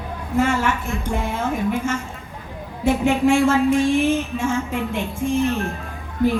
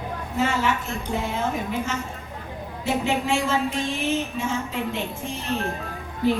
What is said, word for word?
น่ารักอีกแล้วเห็นไหมคะเด็กๆในวันนี้นะคะเป็นเด็กที่มี